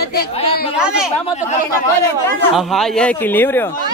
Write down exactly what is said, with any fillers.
Ajá, y es equilibrio.